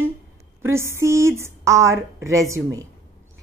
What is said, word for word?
precedes our resume.